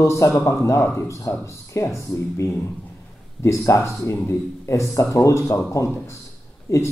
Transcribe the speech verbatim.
Those cyberpunk narratives have scarcely been discussed in the eschatological context. It's